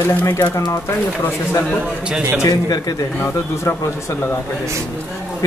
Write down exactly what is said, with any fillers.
पहले हमें क्या करना होता है, ये प्रोसेसर को चेंज करके देखना होता है, दूसरा प्रोसेसर लगा के देखना होता है।